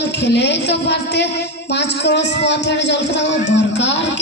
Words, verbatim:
খেলেই তো পারতে, পাঁচ ক্রস পথ হেঁটে জল খেতে আমার দরকার।